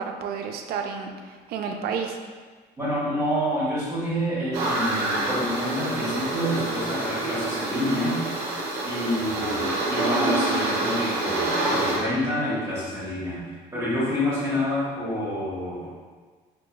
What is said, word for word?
para poder estar en, en el país? Bueno, no, yo estudié el coordinación del principio, después de clases en línea y yo ahora soy técnico de venta en clases en línea, pero yo fui más que nada por